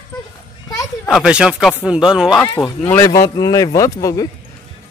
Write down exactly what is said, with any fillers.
Ah, o peixão fica afundando lá, pô. Não levanta, não levanta o bagulho.